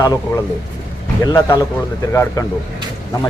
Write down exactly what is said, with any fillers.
ತಾಲೂಕುಗಳಲ್ಲಿ ಎಲ್ಲ ತಾಲೂಕುಗಳಲ್ಲಿ ತಿರುಗಾಡ್ಕೊಂಡು ನಮ್ಮ